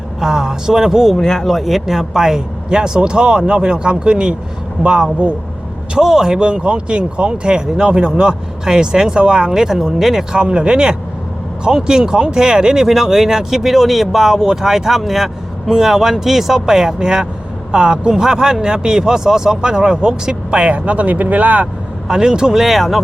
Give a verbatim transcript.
สุวรรณภูมินะฮะร้อยเอ็ดนะครับไปยะโสธรเนาะพี่น้องคำขึ้นนี่บ่าวบุโชว์ให้เบิ่งของจริงของแท้เลยเนาะพี่น้องเนาะให้แสงสว่างในถนนเนี่ยคำเหล่านี้เนี่ยของจริงของแท้เด้นี่พี่น้องเอ๋ยนะคลิปวิดีโอนี้บ่าวบุถ่ายทำเนี่ยเมื่อวันที่ยี่สิบแปดเนี่ยฮะกุมภาพันธ์นะปีพศสองพันห้าร้อยหกสิบแปดเนาะตอนนี้เป็นเวลาหนึ่งทุ่มแล้วเนาะ